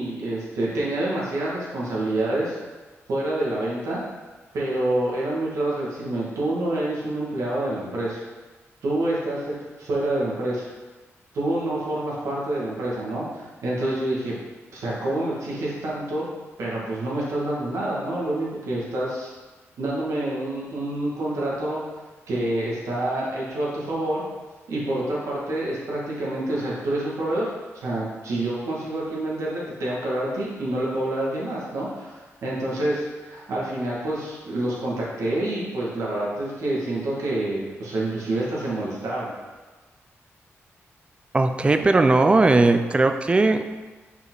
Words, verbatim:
y este, tenía demasiadas responsabilidades fuera de la venta, pero eran muy claras de decirme, tú no eres un empleado de la empresa, tú estás fuera de la empresa, tú no formas parte de la empresa, ¿no? Entonces yo dije, o sea, ¿cómo me exiges tanto, pero pues no me estás dando nada, ¿no? Lo único que estás dándome un, un contrato que está hecho a tu favor, y por otra parte es prácticamente, o sea, tú eres un proveedor, o sea, si yo consigo a quien venderle, te tengo que hablar a ti y no le puedo hablar a alguien más, ¿no? Entonces, al final, pues, los contacté y, pues, la verdad es que siento que, o sea, inclusive hasta se molestaron. Ok, pero no, eh, creo que